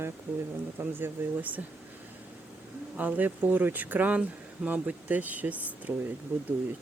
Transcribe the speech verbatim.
коли воно там з'явилося. Але поруч кран, мабуть, теж щось строять, будують.